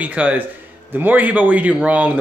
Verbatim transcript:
because the more you hear about what you're doing wrong,